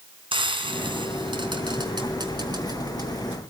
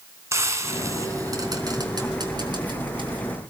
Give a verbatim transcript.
(no speech)